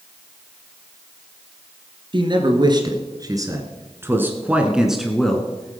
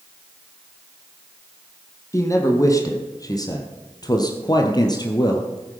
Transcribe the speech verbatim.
She never wished it, she said. 'Twas quite against her will.